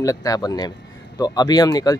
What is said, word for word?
लगता है बनने में। तो अभी हम निकल